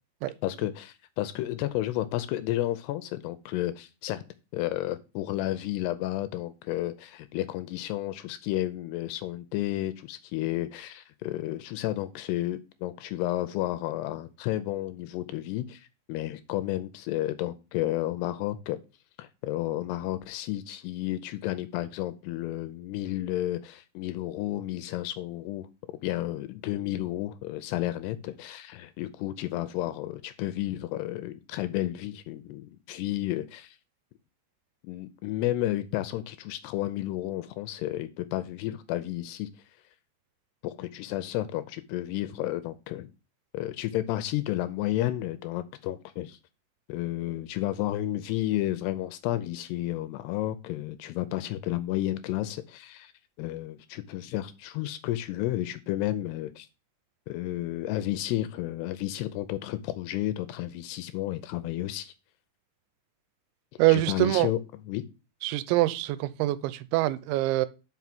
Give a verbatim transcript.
Ouais. Parce que, parce que, d'accord, je vois. Parce que déjà en France, donc, euh, certes, euh, pour la vie là-bas, donc, euh, les conditions, tout ce qui est euh, santé, tout ce qui est, euh, tout ça, donc, c'est, donc, tu vas avoir euh, un très bon niveau de vie. Mais quand même, c'est- donc, euh, au Maroc, euh, au Maroc, si tu, tu gagnes par exemple euh, mille euh, mille euros, mille cinq cents euros ou bien euh, deux mille euros euh, salaire net, du coup, tu vas avoir, euh, tu peux vivre euh, une très belle vie, une vie, euh, même une personne qui touche trois mille euros en France, euh, il peut pas vivre ta vie ici pour que tu saches ça. Donc, tu peux vivre, euh, donc, euh, euh, tu fais partie de la moyenne, donc, donc euh, tu vas avoir une vie euh, vraiment stable ici au Maroc, euh, tu vas partir de la moyenne classe, euh, tu peux faire tout ce que tu veux et tu peux même euh, euh, investir, euh, investir dans d'autres projets, d'autres investissements et travailler aussi. Euh, Tu parles ici Justement, au... Oui, justement, je comprends de quoi tu parles. Euh,